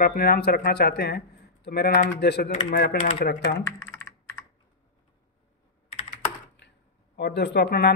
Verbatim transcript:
अपने नाम से रखना चाहते हैं तो मेरा नाम दे मैं अपने नाम से रखता हूँ। और दोस्तों अपना नाम